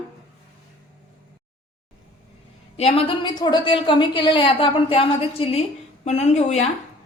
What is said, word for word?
यामधून मी थोडं तेल कमी केलेलं आहे. आता आपण त्यामध्ये चिली बनवून घेऊया.